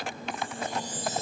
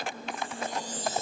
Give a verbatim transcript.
(no speech)